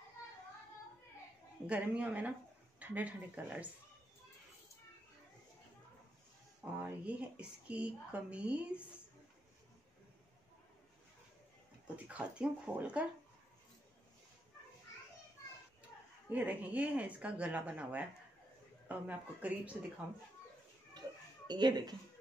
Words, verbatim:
गर्मियों में ना ठंडे ठंडे कलर्स। और ये है इसकी कमीज, आपको दिखाती हूँ खोल कर। ये देखें, ये है इसका गला बना हुआ है। और मैं आपको करीब से दिखाऊं, ये देखें